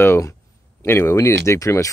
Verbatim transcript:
So anyway, we need to dig pretty much